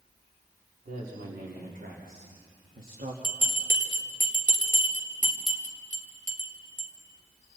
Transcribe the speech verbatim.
Those were my main tracks. I stopped.